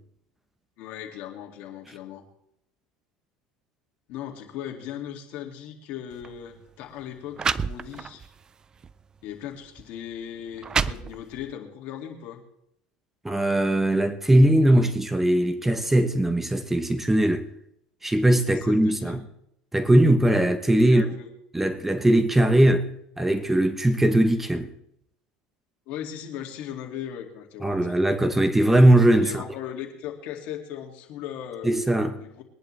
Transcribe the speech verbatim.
Ouais, clairement, clairement, clairement. Non, tu sais quoi, bien nostalgique, euh, tard à l'époque, comme on dit. Il y avait plein de tout ce qui était. Niveau télé, t'as beaucoup regardé ou pas? Euh, la télé, non, moi j'étais sur les, les cassettes. Non, mais ça c'était exceptionnel. Je sais pas si t'as Cassette connu de ça. quoi? T'as connu ou pas la télé, Pas fait. la, la télé carrée avec le tube cathodique? Ouais, si, si, bah si, j'en avais ouais, quand j'étais Oh moins là petit. là, quand on était vraiment jeune, Il y avait ça. encore le lecteur cassette en dessous là. C'est euh, ça.